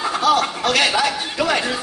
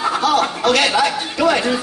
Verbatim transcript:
好 ，OK， 来，各位。